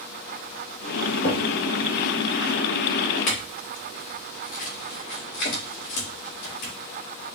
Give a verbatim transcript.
(no speech)